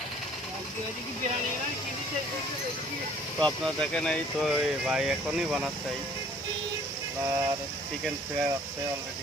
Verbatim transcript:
তো আপনারা দেখেন এই তো ভাই এখনই বানাচ্ছে আর চিকেন ফ্রাই আছে অলরেডি।